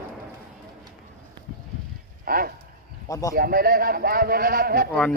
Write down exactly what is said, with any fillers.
อ่อนบ่เสียงไม่ได้ครับวางบนนะครับ